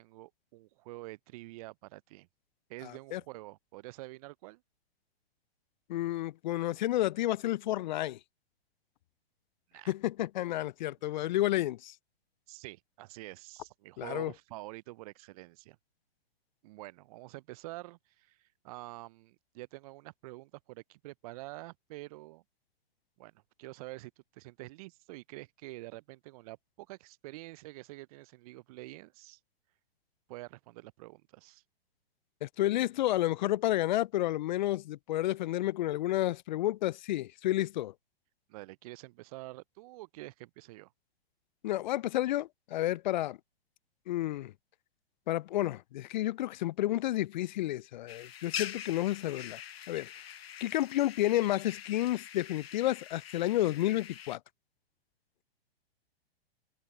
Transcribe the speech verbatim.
Tengo un juego de trivia para ti. Es A de un ver. juego. ¿Podrías adivinar cuál? Mm, conociendo a ti va a ser el Fortnite. No, no es cierto. League of Legends. Sí, así es. Mi claro. juego favorito por excelencia. Bueno, vamos a empezar. Um, ya tengo algunas preguntas por aquí preparadas, pero bueno, quiero saber si tú te sientes listo y crees que de repente con la poca experiencia que sé que tienes en League of Legends, puedes responder las preguntas. Estoy listo, a lo mejor no para ganar, pero a lo menos de poder defenderme con algunas preguntas, sí, estoy listo. Dale, ¿quieres empezar tú o quieres que empiece yo? No, voy a empezar yo, a ver, para... Mmm, para bueno, es que yo creo que son preguntas difíciles, a ver, yo siento que no vas a saberla. A ver, ¿qué campeón tiene más skins definitivas hasta el año dos mil veinticuatro?